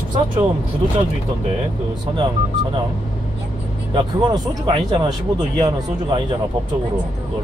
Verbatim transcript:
십사 점 구 도짜리도 있던데. 그 선양 선양 야 그거는 소주가 아니잖아. 십오 도 이하는 소주가 아니잖아 법적으로. 그걸